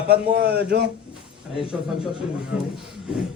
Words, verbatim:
Pas de moi, Joe. Allez, je suis en train de chercher.